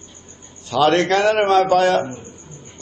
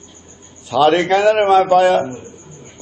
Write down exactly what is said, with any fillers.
ਸਾਰੇ ਕਹਿੰਦੇ ਨੇ ਮੈਂ ਪਾਇਆ।